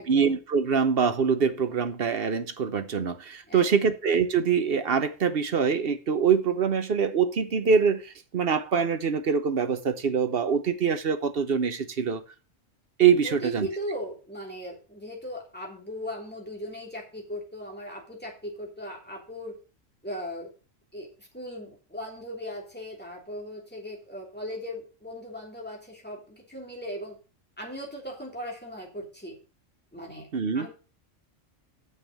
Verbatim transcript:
বিয়ের প্রোগ্রাম বা হলুদের প্রোগ্রামটা এরেঞ্জ করবার জন্য। তো হ্যাঁ। সেক্ষেত্রে যদি এ আরেকটা বিষয় একটু ওই প্রোগ্রামে আসলে অতিথিদের মানে আপ্যায়নের জন্য কিরকম ব্যবস্থা ছিল বা অতিথি আসলে কতজন এসেছিল? এই বিষয়টা অতিথি জানতে তো চাই। মানে যেহেতু আব্বু-আম্মু দুজনেই চাকরি করত। আমার আপু চাকরি করত। আপুর আ ই স্কুল বান্ধবী আছে। তারপর হচ্ছে গিয়ে ক কলেজের বন্ধু-বান্ধব আছে। সবকিছু মিলে এবং আমিও তো তখন পড়াশোনা করছি। মানে হুম। আম